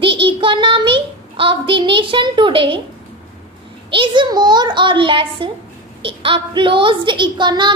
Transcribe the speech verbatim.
The economy of the nation today is more or less a closed economy.